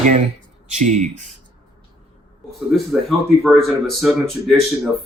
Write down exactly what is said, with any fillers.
cheese. So this is a healthy version of a Southern tradition of